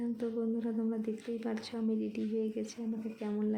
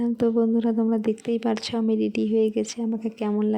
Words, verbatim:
তো বন্ধুরা তোমরা দেখতেই পারছো আমি রেডি হয়ে গেছি, আমাকে কেমন লাগে